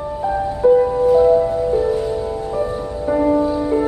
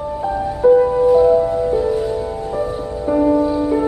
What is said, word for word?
(no speech)